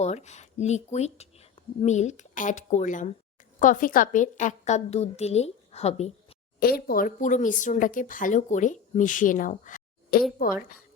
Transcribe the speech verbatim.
পর liquid milk add করলাম। Coffee কাপের এক কাপ দুধ দিলেই হবে। এরপর পুরো মিশ্রণটাকে ভালো করে মিশিয়ে নাও। এরপর